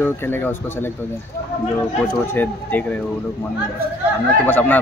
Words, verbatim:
जो खेलेगा उसको सेलेक्ट हो जाए। जो कोच वोच है देख रहे हो वो लोग, मालूम है। हम लोग तो बस अपना